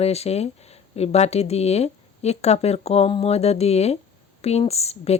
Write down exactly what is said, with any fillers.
এসে বাটি দিয়ে এক কাপের কম ময়দা দিয়ে পিঞ্চ বেক